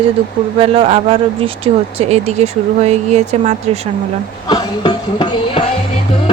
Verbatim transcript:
যে দুপুরবেলা আবারও বৃষ্টি হচ্ছে, এদিকে শুরু হয়ে গিয়েছে মাতৃ সম্মেলন।